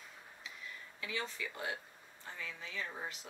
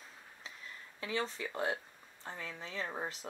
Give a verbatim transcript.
And you'll feel it. I mean, the universe